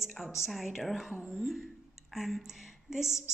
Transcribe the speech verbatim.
outside our home. Um, this